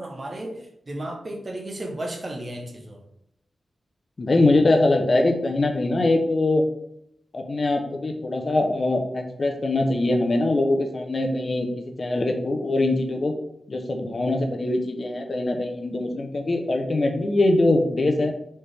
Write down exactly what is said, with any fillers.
हमारे दिमाग पे एक तरीके से वश कर लिया है इन चीजों ने। भाई मुझे तो ऐसा लगता है कि कहीं ना कहीं ना एक अपने आप को भी थोड़ा सा एक्सप्रेस करना चाहिए हमें ना लोगों के सामने, कहीं किसी चैनल के थ्रू, और इन चीज़ों को जो सद्भावना से भरी हुई चीज़ें हैं कहीं ना कहीं हिंदू मुस्लिम, क्योंकि अल्टीमेटली ये जो देश है